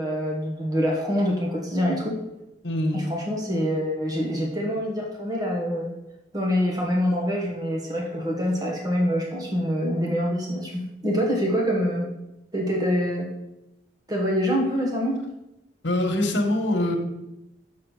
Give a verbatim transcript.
heu, de de la France, de ton quotidien et tout et Mmh. franchement, c'est, heu, j'ai j'ai tellement envie d'y retourner là, heu, dans les enfin même en Norvège, mais c'est vrai que Lofoten, ça reste quand même, heu, je pense une, heu, une des meilleures destinations. Et toi, tu as fait quoi comme, heu, tu as été tu as tu as voyagé un peu récemment? Heu, récemment, heu